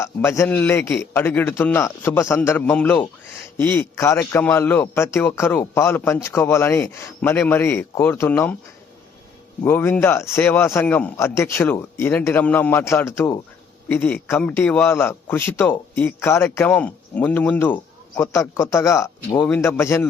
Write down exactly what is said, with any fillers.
భజనలేకి అడుగెడుతున్న శుభ సందర్భంలో ఈ కార్యక్రమాల్లో ప్రతి ఒక్కరూ పాలు పంచుకోవాలని మరి మరి కోరుతున్నాం. గోవింద సేవా సంఘం అధ్యక్షులు ఇరంటి రమణ మాట్లాడుతూ ఇది కమిటీ వాళ్ళ కృషితో ఈ కార్యక్రమం ముందు ముందు కొత్త కొత్తగా గోవింద భజనలు